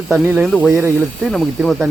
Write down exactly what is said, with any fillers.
தண்ணியிலேருந்து உயர இழுத்து நமக்கு திரும்ப தண்ணி